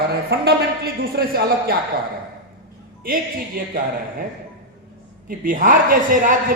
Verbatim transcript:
Fundamentally दूसरे से अलग क्या कह रहे हैं? एक चीज ये कह रहे हैं कि बिहार जैसे राज्य